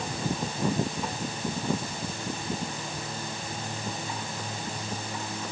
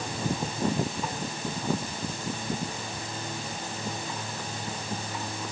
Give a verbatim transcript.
(no speech)